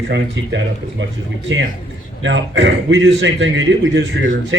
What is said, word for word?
Trying to keep that up as much as we can. Now, we do the same thing they do. We do this for your entertainment.